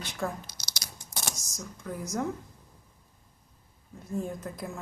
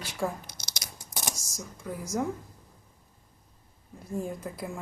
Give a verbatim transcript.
з сюрпризом. В ній таке